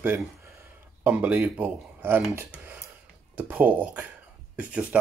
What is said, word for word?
been unbelievable, and the pork is just